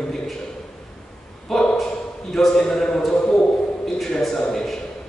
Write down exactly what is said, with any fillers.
picture. But he does end on a note of hope, victory and salvation.